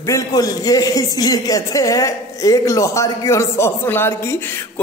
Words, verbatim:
बिल्कुल, ये इसलिए कहते हैं एक लोहार की और सौ सुनार की।